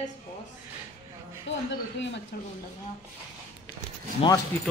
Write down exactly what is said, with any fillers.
Boss तो अंदर बैठो, ये मच्छर ढूंढ लगा मस्त।